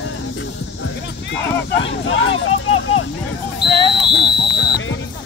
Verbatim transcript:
Go, go, go, go, go, go.